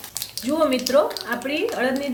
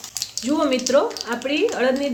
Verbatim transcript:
જુઓ મિત્રો, આપણી અડદની